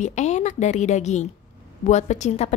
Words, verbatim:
lebih enak dari daging. Buat pecinta